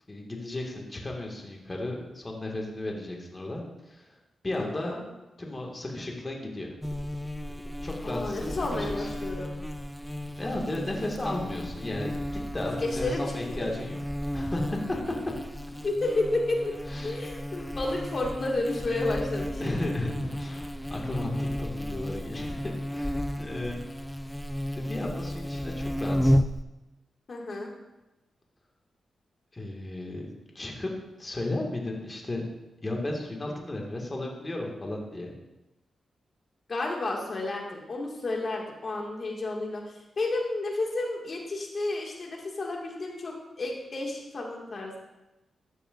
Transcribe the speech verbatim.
E, Gideceksin, çıkamıyorsun yukarı. Son nefesini vereceksin orada. Bir anda tüm o sıkışıklığın gidiyor. Çok Aa, rahatsın. nefes almaya Başka. başlıyorum. Herhalde nefes almıyorsun. Yani gitti artık. Nefes Geçlerim almaya ihtiyacın yok. balık formuna dönüşmeye başlamış. Aklıma TikTok videoları geliyor. Ee, işte bir anda suyun içinde çok rahatsın. Hı hı. Ee, çıkıp söyler miydin işte ya ben suyun altında nefes alabiliyorum falan diye. Galiba söylerdim. Onu söylerdim o an heyecanıyla. Benim nefesim yetişti, işte nefes alabildim çok ek- değişik falan tarzı.